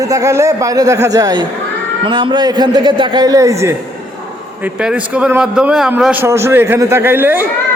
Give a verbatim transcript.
তাকালে বাইরে দেখা যায়, মানে আমরা এখান থেকে তাকাইলে এই যে এই প্যারিস্কোপের মাধ্যমে আমরা সরাসরি এখানে তাকাইলেই